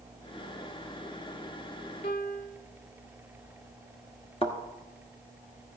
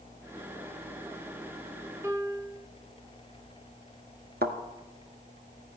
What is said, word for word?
(no speech)